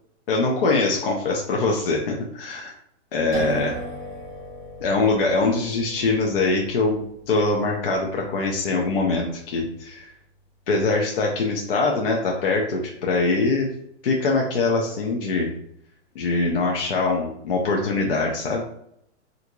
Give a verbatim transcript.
Eu não conheço, confesso pra você. É, é um lugar, é um dos destinos aí que eu tô marcado pra conhecer em algum momento, que apesar de estar aqui no estado, né, tá perto de pra ir, fica naquela assim de, de não achar um- uma oportunidade, sabe?